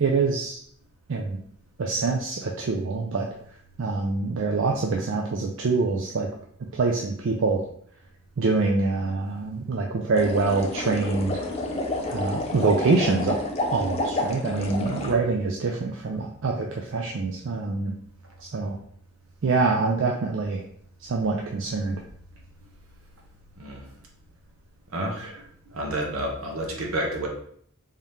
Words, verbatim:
it is, in a sense, a tool, but um, there are lots of examples of tools like replacing people doing uh, like very well-trained uh, vocations almost, right? I mean, writing is different from other professions. Um, so, yeah, I'm definitely somewhat concerned. Mm. Uh, on that, uh, I'll let you get back to what